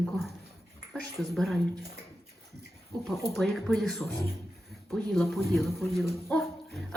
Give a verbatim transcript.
Бачите, збирають. Опа, опа, як пилісос. Поїла, поїла, поїла. О!